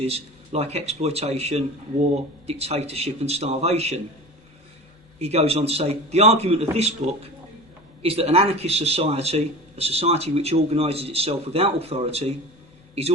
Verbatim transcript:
like exploitation, war, dictatorship and starvation. He goes on to say, the argument of this book is that an anarchist society, a society which organises itself without authority,